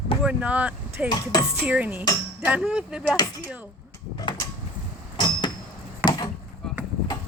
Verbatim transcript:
We will not take this tyranny. Down with the Bastille.